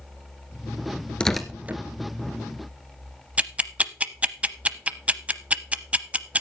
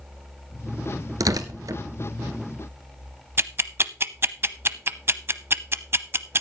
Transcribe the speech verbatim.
(no speech)